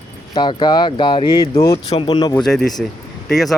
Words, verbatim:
টাকা গাড়ি দুধ সম্পূর্ণ বুঝাই দিছি ঠিক আছে।